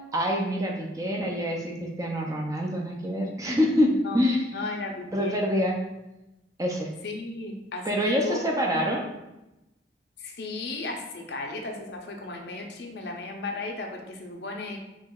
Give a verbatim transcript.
Ay, mira, Piqué, era iba a decir Cristiano Ronaldo, nada que ver. No, era Re Piqué. perdida. Ese. Sí, así Pero que ellos se algo. separaron. Sí, hace caleta, esa fue como al medio chisme, la media embarradita, porque se supone